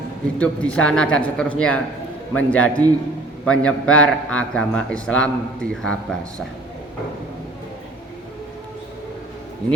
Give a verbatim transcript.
hidup di sana dan seterusnya, menjadi penyebar agama Islam di Habasyah. Ini